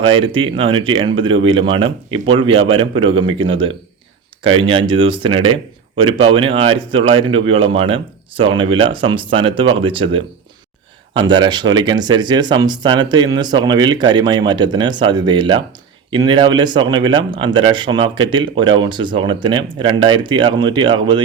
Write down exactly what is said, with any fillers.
ആയിരത്തി നാനൂറ്റി എൺപത് രൂപയിലുമാണ് ഇപ്പോൾ വ്യാപാരം പുരോഗമിക്കുന്നത്. കഴിഞ്ഞ അഞ്ച് ദിവസത്തിനിടെ ഒരു പവന് ആയിരത്തി തൊള്ളായിരം രൂപയോളമാണ് സ്വർണ്ണവില സംസ്ഥാനത്ത് വർദ്ധിച്ചത്. അന്താരാഷ്ട്ര വിലയ്ക്കനുസരിച്ച് സംസ്ഥാനത്ത് ഇന്ന് സ്വർണ്ണവിലയിൽ കാര്യമായ മാറ്റത്തിന് സാധ്യതയില്ല. ഇന്ന് രാവിലെ സ്വർണ്ണവില അന്താരാഷ്ട്ര മാർക്കറ്റിൽ ഒരു ഔൺസ് സ്വർണത്തിന് രണ്ടായിരത്തി അറുന്നൂറ്റി അറുപത്